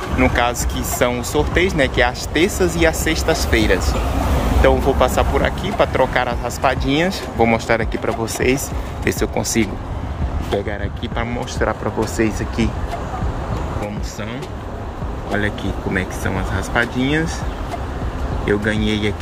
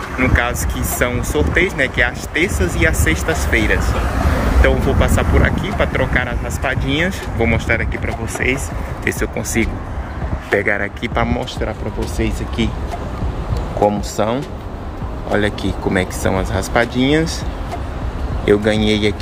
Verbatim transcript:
no caso que são os sorteios, né, que é as terças e as sextas-feiras. Então eu vou passar por aqui para trocar as raspadinhas. Vou mostrar aqui para vocês, ver se eu consigo pegar aqui para mostrar para vocês aqui como são. Olha aqui como é que são as raspadinhas. Eu ganhei aqui